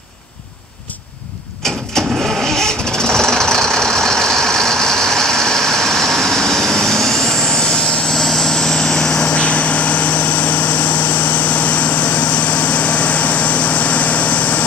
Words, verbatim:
(no speech)